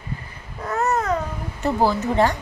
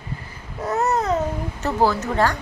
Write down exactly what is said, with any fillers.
তো বন্ধুরা